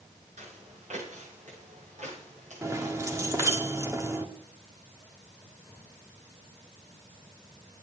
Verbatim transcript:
(no speech)